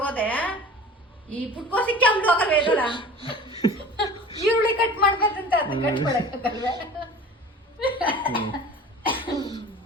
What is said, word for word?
ಹೋದೆ ಈ ಪುಟ್ಕೋಸಕ್ಕೆ ಕೆಮ್ಮು ಹೋಗಲ್ವ ಇದಲ್ಲ ಈರುಳ್ಳಿ ಕಟ್ ಮಾಡ್ಬೇಕಂತ ಅದು ಕಟ್ ಮಾಡಕ್ಕಾಗಲ್ವೇ